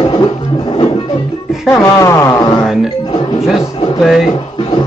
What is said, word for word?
Come on! Just stay...